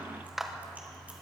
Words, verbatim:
(no speech)